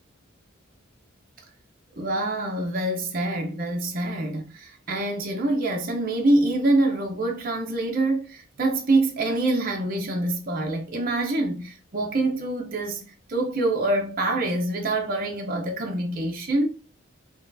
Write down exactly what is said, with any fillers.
Wow, well said, well said. And you know, yes, and maybe even a robot translator that speaks any language on the spot. Like imagine walking through this Tokyo or Paris without worrying about the communication.